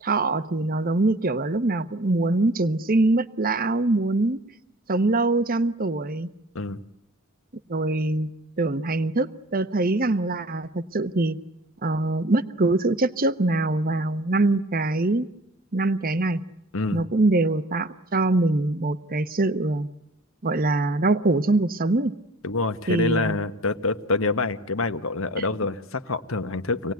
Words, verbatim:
Thọ thì nó giống như kiểu là lúc nào cũng muốn trường sinh bất lão, muốn sống lâu trăm tuổi, Ừ. rồi tưởng thành thức. Tớ thấy rằng là thật sự thì ờ, bất cứ sự chấp trước nào vào năm cái năm cái này Ừ. nó cũng đều tạo cho mình một cái sự ờ, gọi là đau khổ trong cuộc sống ấy. Đúng rồi, thế nên Thì ờ, là tớ tớ tớ nhớ bài cái bài của cậu là ở đâu rồi, sắc họ thường hành thức là